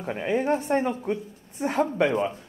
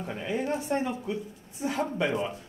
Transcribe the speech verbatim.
なんかね、映画祭のグッズ販売は